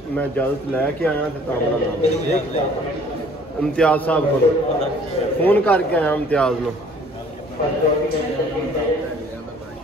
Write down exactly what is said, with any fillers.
मैं इजाजत लैके आया तो इम्तियाज साहब को फोन करके आया इम्तियाज नो।